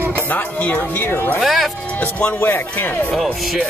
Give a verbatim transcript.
Not here, here, right? Left! That's one way, I can't. Oh, shit.